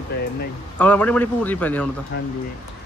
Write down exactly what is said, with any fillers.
ਪੈ ਨਹੀਂ ਆਹ ਬੜੀ ਬੜੀ ਭੂਰ ਜੀ ਪੈਂਦੀ ਹੁਣ ਤਾਂ ਹਾਂਜੀ